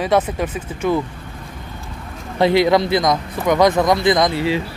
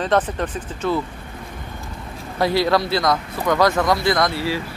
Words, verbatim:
Noida sector sixty-two. Hi Ramdina, supervisor Ramdina ni.